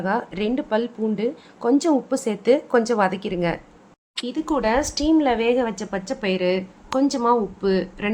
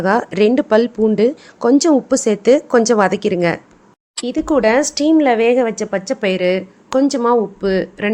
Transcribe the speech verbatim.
ரெண்டு பல் பூண்டு, கொஞ்சம் உப்பு சேர்த்து கொஞ்சம் வதக்கிடுங்க. இது கூட ஸ்டீமில் வேக வச்ச பச்சை பயிறு, கொஞ்சமாக உப்பு, ரெண்டு